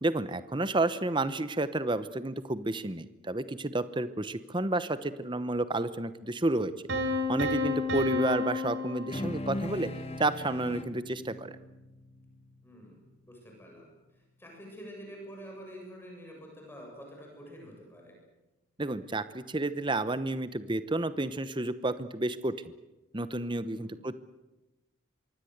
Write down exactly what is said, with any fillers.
দেখুন, এখনো সরাসরি মানসিক সহায়তার ব্যবস্থা কিন্তু খুব বেশি নেই। তবে কিছু দপ্তরের প্রশিক্ষণ বা সচেতনামূলক আলোচনা কিন্তু শুরু হয়েছে। অনেকে কিন্তু পরিবার বা সহকর্মীদের সঙ্গে কথা বলে চাপ সামলানোর কিন্তু চেষ্টা করেন। হুম, বুঝতে পারলাম। চাকরি ছেড়ে দিলে পরে আবার এই ধরনের নিরাপত্তা পাওয়া কতটা কঠিন হতে পারে? দেখুন, চাকরি ছেড়ে দিলে আবার নিয়মিত বেতন ও পেনশন সুযোগ পাওয়া কিন্তু বেশ কঠিন। নতুন নিয়োগে কিন্তু